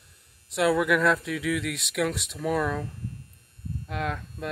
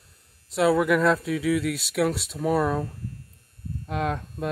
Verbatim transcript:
So we're gonna have to do these skunks tomorrow. Uh, but